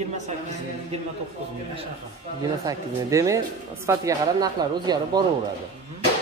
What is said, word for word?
yigirma sakkiz ming, yigirma to'qqiz ming aşağı. yigirma sakkiz ming. Demak, sifatiga qarab narxlar o'zgarib boraveradi.